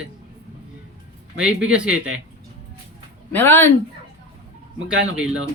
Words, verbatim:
May bigas kayo, te? Meron! Magkano kilo?